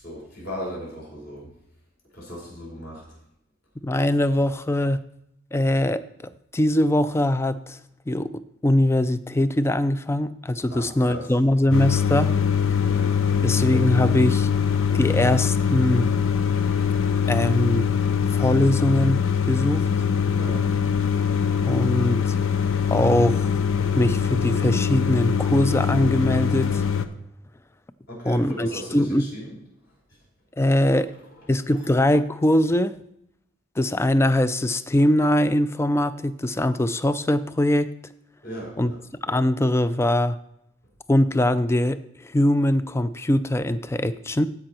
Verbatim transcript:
So, wie war deine Woche so? Was hast du so gemacht? Meine Woche, äh, diese Woche hat die U- Universität wieder angefangen, also das Ach, neue krass. Sommersemester. Deswegen habe ich die ersten ähm, Vorlesungen besucht Ja. und auch mich für die verschiedenen Kurse angemeldet. Okay, Und für mein was hast du dich Stunden, entschieden? äh, es gibt drei Kurse. Das eine heißt systemnahe Informatik, das andere Softwareprojekt Ja. und das andere war Grundlagen der Human-Computer Interaction.